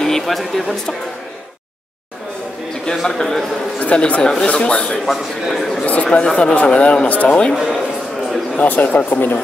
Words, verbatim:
Y parece que tiene buen stock. Si quieres marcarle. Esta lista de precios. Estos planes no los revelaron hasta hoy. Vamos a ver cuál combina.